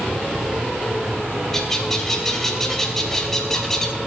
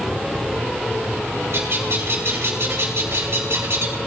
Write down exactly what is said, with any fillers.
(no speech)